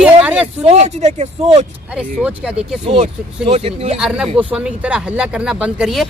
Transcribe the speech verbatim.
अरे सोच देखिए, सोच, अरे सोच क्या देखिए, सोच सोच ये अर्नब गोस्वामी की तरह हल्ला करना बंद करिए।